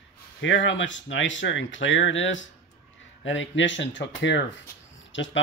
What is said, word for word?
Hear how much nicer and clearer it is? That ignition took care of just about